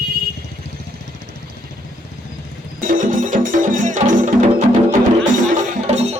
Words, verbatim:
(no speech)